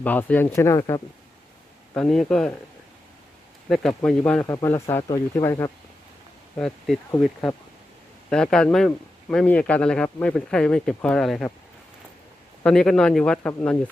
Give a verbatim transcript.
บ่าวสยันชาแนลครับตอนนี้ก็ได้กลับมาอยู่บ้านนะครับมารักษาตัวอยู่ที่บ้านครับติดโควิดครับแต่อาการไม่ไม่มีอาการอะไรครับไม่เป็นไข้ไม่เจ็บคออะไรครับตอนนี้ก็นอนอยู่วัดครับนอนอยู่